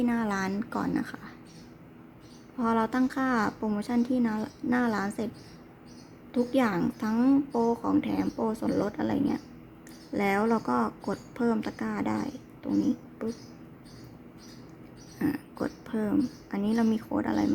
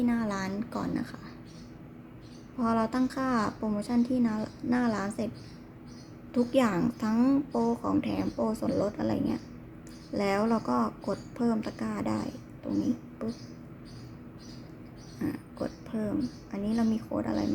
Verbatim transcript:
ที่หน้าร้านก่อนนะคะพอเราตั้งค่าโปรโมชั่นที่หน้าหน้าร้านเสร็จทุกอย่างทั้งโปรของแถมโปรส่วนลดอะไรเงี้ยแล้วเราก็กดเพิ่มตะกร้าได้ตรงนี้ปุ๊บกดเพิ่มอันนี้เรามีโค้ดอะไร